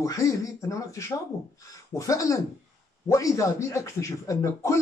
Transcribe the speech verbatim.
يوحي لي أن هناك تشابه، وفعلا وإذا بي أكتشف أن كل